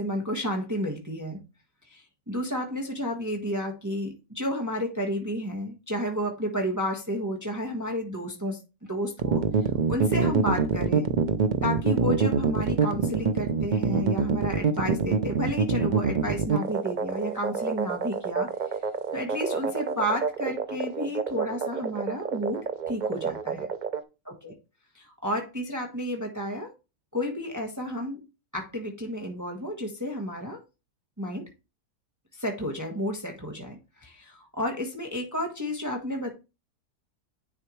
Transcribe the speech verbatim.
मन को शांति मिलती है। दूसरा आपने सुझाव ये दिया कि जो हमारे करीबी हैं, चाहे वो अपने परिवार से हो, चाहे हमारे दोस्तों दोस्त हो, उनसे हम बात करें, ताकि वो जब हमारी काउंसलिंग करते हैं या हमारा एडवाइस देते हैं, भले ही चलो वो एडवाइस ना भी दे दिया या काउंसलिंग ना भी किया, तो एटलीस्ट उनसे बात करके भी थोड़ा-सा हमारा मूड ठीक हो जाता है। ओके। और तीसरा आपने ये बताया, कोई भी ऐसा हम एक्टिविटी में इन्वॉल्व हो जिससे हमारा माइंड सेट हो जाए, मूड सेट हो जाए। और इसमें एक और चीज़ जो आपने बत